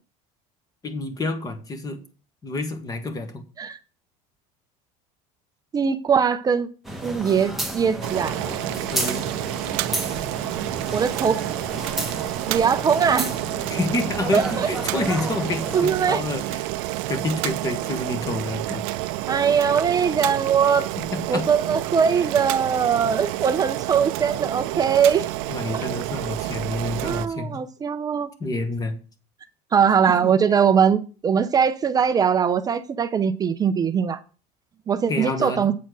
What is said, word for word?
诶你不要管，就是你为什么哪一个比较痛？西瓜跟椰椰子啊，对，我的头也要痛啊，聪明聪明，不是咩？错了，对对对，就是你错了。哎呀，我跟你讲，我我真的会的，我很抽象的，OK。哇，你真的是好强，你这好啊，好强，笑哦。天呐，好了好啦，我觉得我们我们下一次再聊啦，我下一次再跟你比拼比拼啦。我先可以，去好的，做东